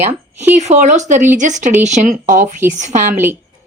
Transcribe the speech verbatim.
He follows the religious tradition of his family.